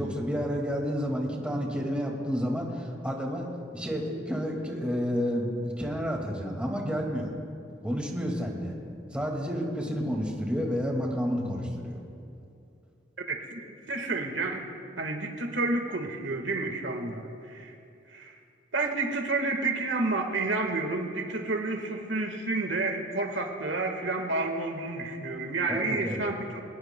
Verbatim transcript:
Yoksa bir araya geldiğin zaman iki tane kelime yaptığın zaman adamı şey kö, e, kenara atacaksın ama gelmiyor. Konuşmuyor seninle. Sadece rütbesini konuşturuyor veya makamını konuşturuyor. Evet. Size söyleyeceğim. Hani diktatörlük konuşuluyor değil mi şu anda? Ben diktatörlüğe pek inanma, inanmıyorum. Diktatörlüğün sosyolojisinin de korkaklığa falan bağlı olduğunu düşünüyorum. Yani evet, bir insan bir